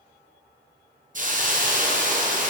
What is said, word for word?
(no speech)